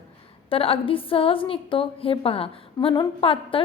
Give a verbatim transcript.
तर अगदी सहज निघतो हे पहा. म्हणून पातळ